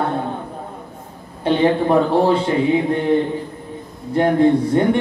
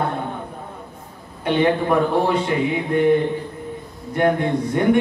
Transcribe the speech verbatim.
अली अकबर ओ शहीद जैंदी जिंदगी